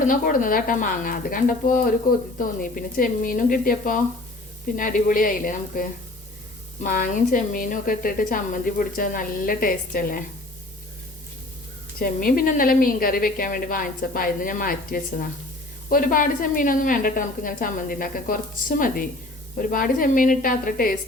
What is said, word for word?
ഒന്ന് കൊടുന്നതാട്ടാ മാങ്ങ. അത് കണ്ടപ്പോൾ ഒരു കൊതി തോന്നി. പിന്നെ ചെമ്മീനും കിട്ടിയപ്പോൾ പിന്നെ അടിപൊളിയായില്ലേ. നമുക്ക് മാങ്ങയും ചെമ്മീനും ഒക്കെ ഇട്ടിട്ട് ചമ്മന്തി പൊടിച്ചത് നല്ല ടേസ്റ്റ് അല്ലേ. ചെമ്മീൻ പിന്നെ ഇന്നലെ മീൻ കറി വെക്കാൻ വേണ്ടി വാങ്ങിച്ചപ്പോൾ അതിന് ഞാൻ മാറ്റി വെച്ചതാണ്. ഒരുപാട് ചെമ്മീനൊന്നും വേണ്ട കേട്ടോ. നമുക്ക് ഇങ്ങനെ ചമ്മന്തി ഉണ്ടാക്കാൻ കുറച്ച് മതി. ഒരുപാട് ചെമ്മീൻ ഇട്ടാൽ അത്ര ടേസ്റ്റ്